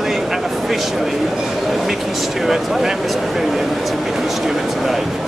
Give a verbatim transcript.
And officially, Mickey Stewart, Members Pavilion to Mickey Stewart today.